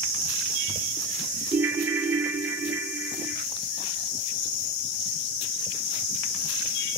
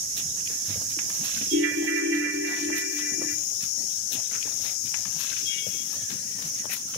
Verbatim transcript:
(no speech)